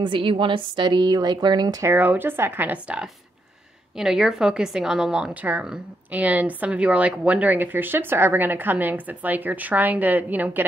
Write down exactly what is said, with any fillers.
that you want to study, like learning tarot, just that kind of stuff. You know, you're focusing on the long term. And some of you are like wondering if your ships are ever going to come in, because it's like you're trying to, you know, get